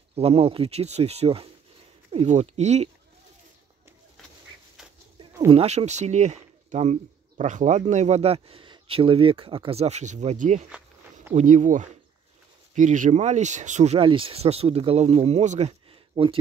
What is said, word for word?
ломал ключицу и все. И вот, и в нашем селе там прохладная вода. Человек, оказавшись в воде, у него пережимались, сужались сосуды головного мозга. Он